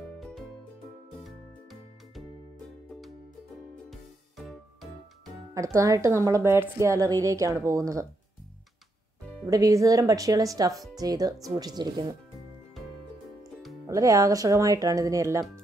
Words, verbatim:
അടുത്തതായിട്ട് നമ്മൾ ബേഡ്സ് ഗാലറിയിലേക്കാണ് പോകുന്നത്. ഇവിടെ വിവിധതരം പക്ഷികളെ സ്റ്റഫ് ചെയ്ത് സൂക്ഷിച്ചിരിക്കുന്നു. വളരെ ആകർഷകമായിട്ടാണ് ഇതിനെല്ലാം